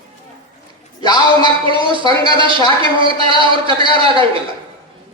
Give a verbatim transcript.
ಯಾವ ಮಕ್ಕಳು ಸಂಘದ ಶಾಖೆ ಹೋಗ್ತಾರ ಅವ್ರು ಚಟಗಾರ ಆಗಂಗಿಲ್ಲ.